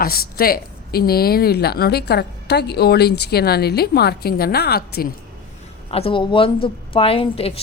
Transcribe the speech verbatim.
ಅಷ್ಟೇ, ಇನ್ನೇನು ಇಲ್ಲ. ನೋಡಿ ಕರೆಕ್ಟಾಗಿ ಏಳು ಇಂಚ್ಗೆ ನಾನಿಲ್ಲಿ ಮಾರ್ಕಿಂಗನ್ನು ಹಾಕ್ತೀನಿ. ಅಥವಾ ಒಂದು ಪಾಯಿಂಟ್ ಎಕ್ಸ್